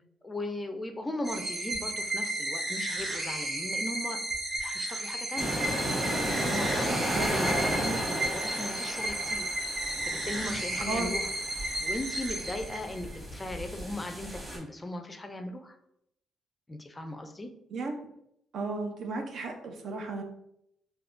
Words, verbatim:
و ويبقوا هم مرضيين برضه في نفس الوقت، مش هيبقوا زعلانين لإن هم هيشتغلوا حاجة تانية، هم بيعملوا حاجة واضح إن ما فيش شغل كتير، فبالتالي هم مش لاقيين حاجة آه، يعملوها، وأنتِ متضايقة إنِّك بتدفعي راتب وهم قاعدين ساكتين، بس هم ما فيش حاجة يعملوها، أنتِ فاهمة قصدي؟ يعني آه، أنتِ معاكِ حق بصراحة.